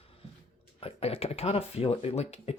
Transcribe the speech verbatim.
I, I, I kind of feel it, like, it